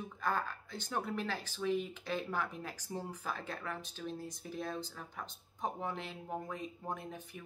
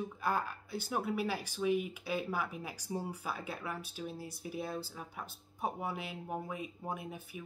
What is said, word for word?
I, it's not going to be next week, it might be next month that I get around to doing these videos, and I'll perhaps pop one in one week, one in a few